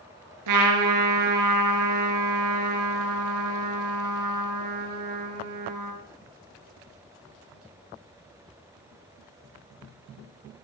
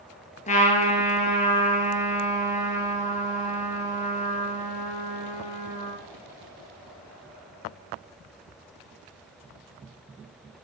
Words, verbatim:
(no speech)